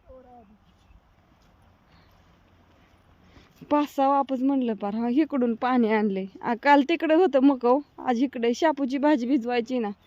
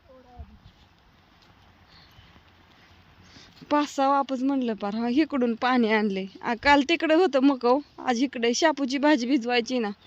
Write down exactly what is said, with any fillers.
पाच सहा वापस म्हणलं पार. हा इकडून पाणी आणले. काल तिकडे होतं मकव, आज इकडे. शापूची भाजी भिजवायची ना,